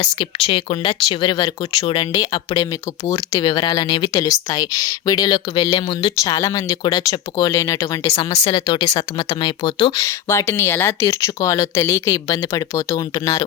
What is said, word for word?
Skip చేయకుండా చివరి వరకు చూడండి, అప్పుడే మీకు పూర్తి వివరాలు అనేవి తెలుస్తాయి. వీడియోలోకి వెళ్లే ముందు చాలామంది కూడా చెప్పుకోలేనటువంటి సమస్యలతోటి సతమతమైపోతూ వాటిని ఎలా తీర్చుకోవాలో తెలియక ఇబ్బంది పడిపోతూ ఉంటున్నారు.